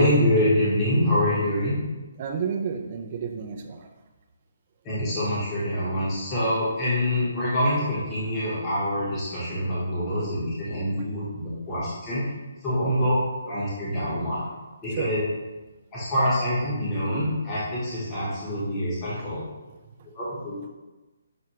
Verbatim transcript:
Hey, good evening. How are you doing? I'm doing good, and good evening as well. Thank you so much for that one. So, and we're going to continue our discussion about globalization, and we do have a question. So, I'm going to answer that one Sure. because, as far as I have known, ethics is absolutely essential.